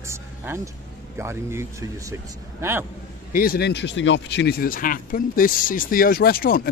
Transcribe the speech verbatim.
and guiding you to your seats. Now, here's an interesting opportunity that's happened. This is Theo's restaurant.